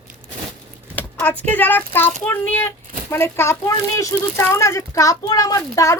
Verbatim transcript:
আজকে যারা কাপড় নিয়ে মানে কাপড় নিয়ে শুধু চাও না যে কাপড় আমার দারুণ